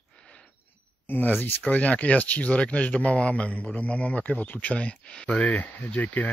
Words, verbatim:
nezískali nějaký hezčí vzorek, než doma máme, nebo doma mám taky odlučený. Tady J K